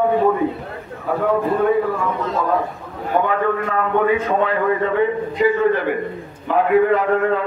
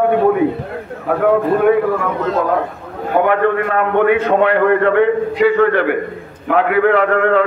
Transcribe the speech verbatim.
বলি আচ্ছা ভুল হয়ে গেল নাম বলে বলা, সবার যদি নাম বলি সময় হয়ে যাবে, শেষ হয়ে যাবে মাগরিবের আজানের